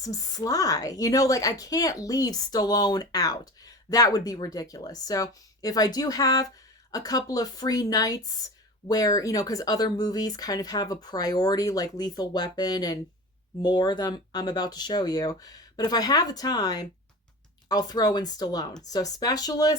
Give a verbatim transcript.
some Sly, you know, like I can't leave Stallone out. That would be ridiculous. So if I do have a couple of free nights where, you know, because other movies kind of have a priority like Lethal Weapon and more than I'm about to show you. But if I have the time, I'll throw in Stallone. So Specialist,